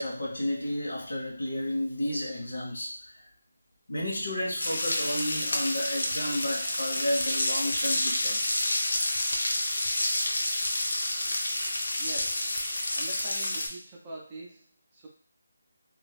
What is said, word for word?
opportunity after clearing these exams. Many students focus only on the exam but forget the long term picture. Yes, understanding the future path is so